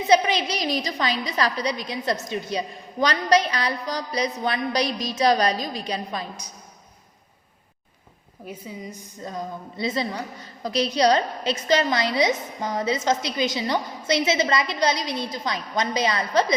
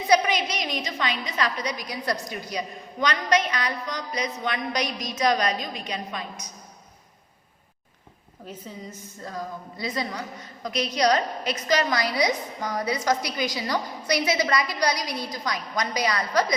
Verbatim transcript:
Separately, you need to find this. After that, we can substitute here. one by alpha plus one by beta value we can find. Okay, since, um, listen ma. Okay, here x square minus, uh, there is first equation, no? So, inside the bracket value we need to find one by alpha plus